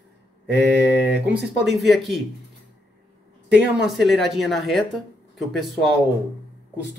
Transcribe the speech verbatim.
É, como vocês podem ver aqui, tem uma aceleradinha na reta, que o pessoal costuma